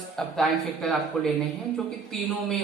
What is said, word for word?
अब time factor आपको लेने हैं जो कि तीनों में